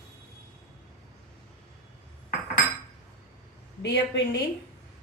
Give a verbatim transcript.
బియ్యపిండి